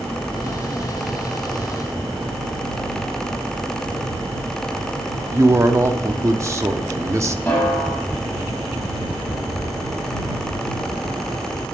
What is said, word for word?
You are an awful good sort to listen.